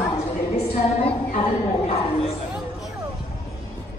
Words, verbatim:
Within this tournament, having more patterns.